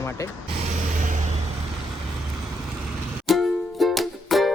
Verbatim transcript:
માટે